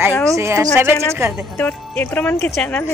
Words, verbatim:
Like share सब चीज कर दे। तो एकरो मन के चैनल